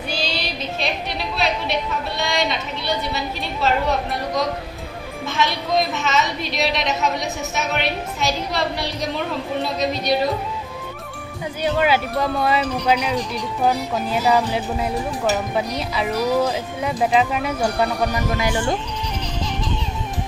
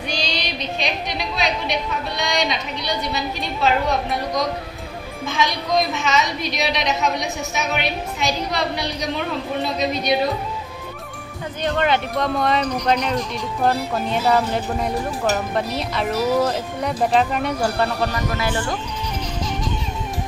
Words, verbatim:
যি বিশেষ তেনেকুৱা একো দেখাবলৈ নাথাকিলেও যিমানখিনি পাৰো আপোনালোকক ভালকৈ ভাল ভিডিও এটা দেখাবলৈ চেষ্টা কৰিম চাই থাকিব আপোনালোকে মোৰ সম্পূৰ্ণকৈ ভিডিওটো আজি আকৌ ৰাতিপুৱা মই মোৰ কাৰণে ৰুটি দুখন কণী এটা আমলেট বনাই ললো গৰম পানী আৰু এফালে বেটাৰ কাৰণে জলপান অকণমান বনাই ললো